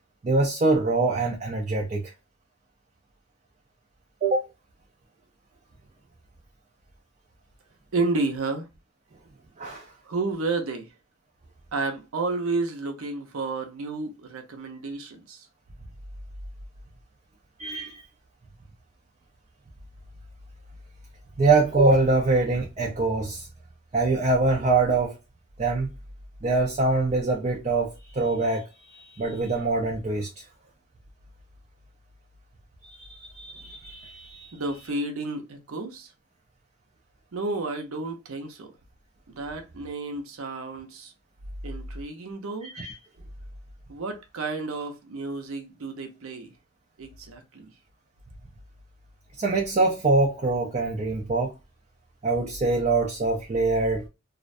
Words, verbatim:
They were so raw and energetic. Indie, huh? Who were they? I'm always looking for new recommendations. They are called the Fading Echoes. Have you ever heard of them? Their sound is a bit of throwback, but with a modern twist. The Fading Echoes? No, I don't think so. That name sounds intriguing though. What kind of music do they play exactly? It's a mix of folk, rock, and dream pop. I would say lots of layered